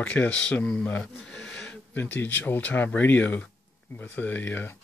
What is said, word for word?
Broadcast some uh, vintage old-time radio with a uh,